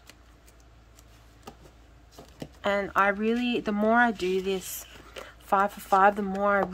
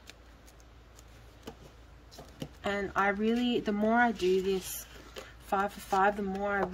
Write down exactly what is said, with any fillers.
And I really, the more I do this five for five, the more I